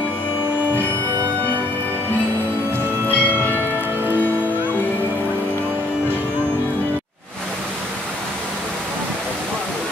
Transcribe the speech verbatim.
(no speech)